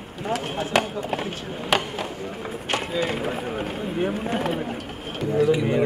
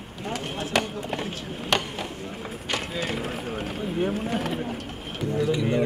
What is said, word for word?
ఏమున్నా